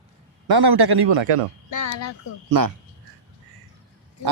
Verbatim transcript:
না না আমি টাকা নিব না, কেন? না রাখো না।